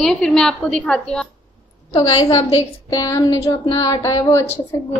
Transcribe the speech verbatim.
फिर मैं आपको दिखाती हूँ। तो गाइज आप देख सकते हैं हमने जो अपना आटा है वो अच्छे से गूंद